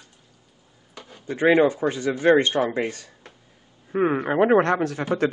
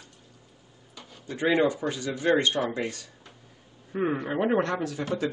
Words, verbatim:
The Drano, of course, is a very strong base. Hmm, I wonder what happens if I put the